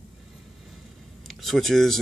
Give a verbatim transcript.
switches